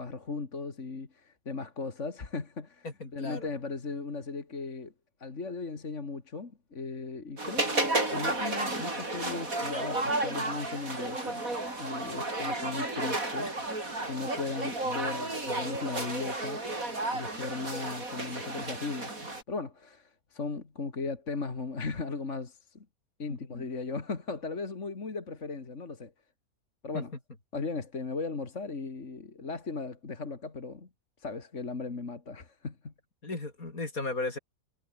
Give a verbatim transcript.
trabajar juntos y demás cosas. Realmente me Claro. parece una serie que al día de hoy enseña mucho eh, y creo que en, muchos- en muchas series eh, actuales no enseñan de eso y es como que muy triste que no puedan ver, digamos, la belleza de forma como nosotros la vimos. Pero bueno, son como que ya temas mu- algo más íntimos, diría yo, o tal vez muy, muy de preferencia, no lo sé. Pero bueno, más bien este, me voy a almorzar y lástima dejarlo acá, pero sabes que el hambre me mata. Listo, listo, me parece.